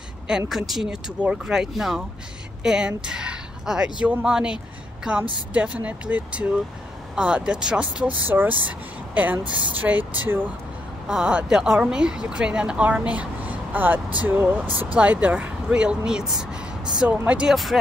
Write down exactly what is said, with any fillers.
and continue to work right now. And uh, your money comes definitely to uh, the trustful source and straight to uh, the army, Ukrainian army, uh, to supply their real needs. So my dear friends,